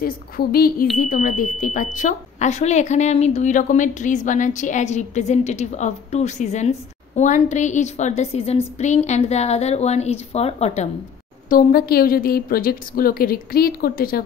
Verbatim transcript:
খুবই ইজি, তোমরা দেখতেই পাচ্ছ। আসলে এখানে আমি দুই রকমের ট্রিজ বানাচ্ছি as representative of two seasons. One tree is for the season spring and the other one is for autumn. তোমরা কেউ যদি এই প্রজেক্টসগুলোকে রিক্রিয়েট করতে চাও